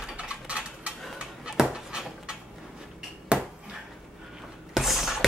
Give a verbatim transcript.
(no speech)